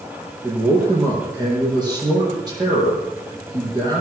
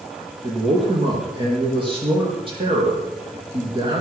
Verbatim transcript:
It woke him up, and with a snort of terror, he dashed